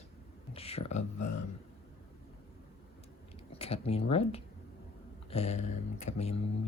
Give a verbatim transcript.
Mixture of um, cadmium red and cadmium